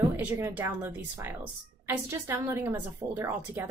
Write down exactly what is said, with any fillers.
is you're going to download these files. I suggest downloading them as a folder altogether